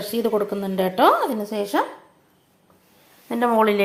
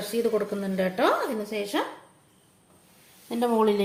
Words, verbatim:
Press ചെയ്ത് കൊടുക്കുന്നുണ്ട് കേട്ടോ. അതിനുശേഷം ഇതിൻ്റെ മുകളിൽ